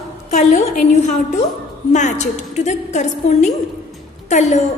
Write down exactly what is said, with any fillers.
color and you have to match it to the corresponding color